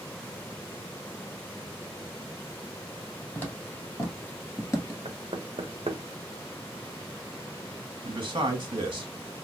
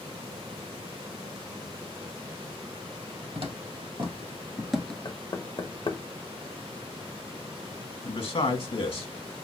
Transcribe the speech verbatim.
Besides this,